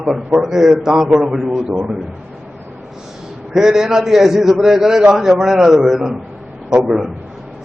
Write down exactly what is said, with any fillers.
ਭਣਪਣਗੇ ਤਾਂ ਗੁਣ ਮਜ਼ਬੂਤ ਹੋਣਗੇ। ਫਿਰ ਇਹਨਾਂ ਦੀ ਐਸੀ ਸਪਰੇਅ ਕਰੇਗਾ ਜੰਮਣੇ ਨਾ ਦੇਵੇ ਇਹਨਾਂ ਨੂੰ ਔਗਣ।